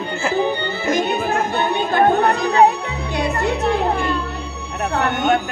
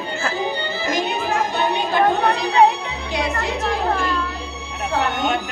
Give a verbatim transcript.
मेरे साथ तुमने कठोर जिंदगी कैसे जी होगी?